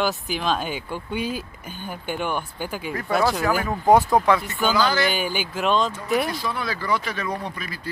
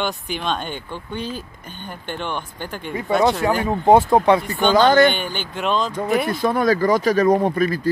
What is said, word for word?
Prossima, ecco qui, però aspetta che qui vi però faccio siamo vedere. In un posto particolare, ci sono le, le grotte, dove ci sono le grotte dell'uomo primitivo.